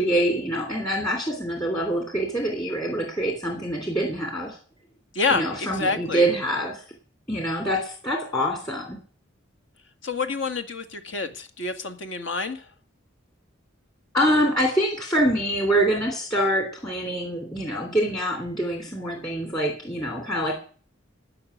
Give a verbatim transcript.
create, you know, and then that's just another level of creativity. You're able to create something that you didn't have, yeah, you know, from exactly. what you did have, you know, that's, that's awesome. So what do you want to do with your kids? Do you have something in mind? Um, I think for me, we're going to start planning, you know, getting out and doing some more things like, you know, kind of like